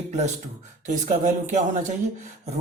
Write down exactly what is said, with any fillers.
plus two, तो इसका value क्या होना चाहिए,